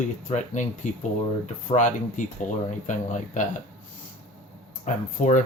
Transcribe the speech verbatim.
threatening people or defrauding people or anything like that. Um, for